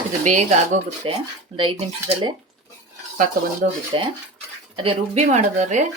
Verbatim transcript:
ಇದು ಬೇಗ ಆಗೋಗುತ್ತೆ, ಒಂದು ಐದು ನಿಮಿಷದಲ್ಲೇ ಪಾಕ ಬಂದೋಗುತ್ತೆ. ಅದೇ ರುಬ್ಬಿ ಮಾಡೋದಾದ್ರೆ